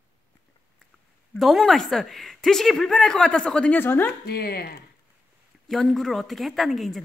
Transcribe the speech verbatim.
너무 맛있어요. 드시기 불편할 것 같았었거든요, 저는. 네. 연구를 어떻게 했다는 게 이제